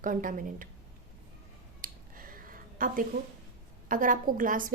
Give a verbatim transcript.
Contaminant. अब देखो, अगर आपको ग्लास